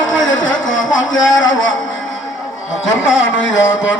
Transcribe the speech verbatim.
Cornano ya